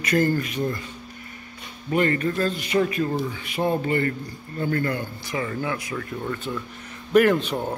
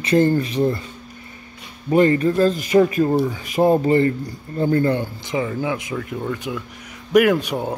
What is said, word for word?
change the blade. It has a circular saw blade. I mean, uh, sorry, not circular. It's a bandsaw.